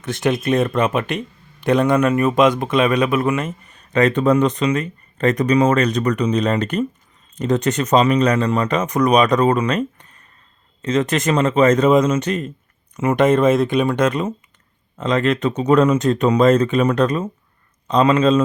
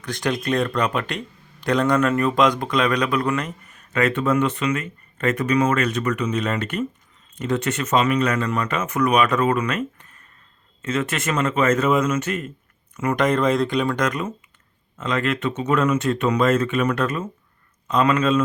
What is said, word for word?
Crystal clear property. Telangana new పాస్బుక్లు అవైలబుల్గా ఉన్నాయి. రైతు బంధు వస్తుంది, రైతు బీమా కూడా ఎలిజిబిలిటీ ఉంది ఈ ల్యాండ్కి. ఇది వచ్చేసి ఫార్మింగ్ ల్యాండ్ అనమాట, ఫుల్ వాటర్ కూడా ఉన్నాయి. ఇది వచ్చేసి మనకు హైదరాబాద్ నుంచి నూట ఇరవై ఐదు కిలోమీటర్లు, అలాగే తుక్కుగూడ నుంచి తొంభై ఐదు కిలోమీటర్లు, ఆమన్గల్